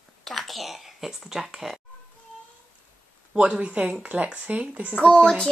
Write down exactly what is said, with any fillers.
Jacket. It's the jacket. What do we think, Lexi? This is gorgeous. The